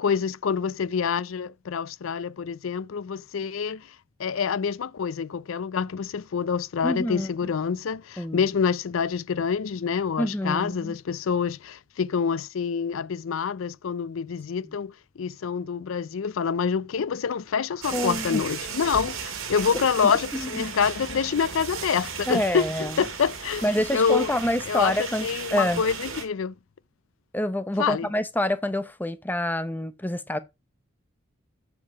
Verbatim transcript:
coisas, quando você viaja para a Austrália, por exemplo, você é, é a mesma coisa, em qualquer lugar que você for da Austrália tem Uhum. segurança, Sim. mesmo nas cidades grandes, né, ou as casas, Uhum. as pessoas ficam assim abismadas quando me visitam e são do Brasil e falam, mas o quê? Você não fecha a sua porta à noite? Não, eu vou para a loja, para o supermercado, eu deixo minha casa aberta. É. Mas deixa eu te contar uma Eu, eu história. acho Quando... assim uma é. coisa incrível. Eu vou, vou contar Fale. uma história quando eu fui para os Estados